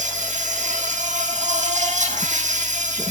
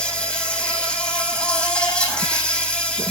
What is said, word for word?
(no speech)